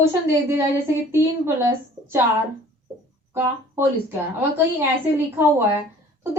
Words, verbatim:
question दे दिया जैसे कि तीन प्लस चार का होल स्क्वायर, अगर कहीं ऐसे लिखा हुआ है तो